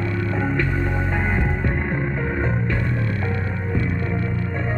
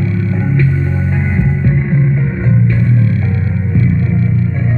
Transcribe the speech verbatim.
(no speech)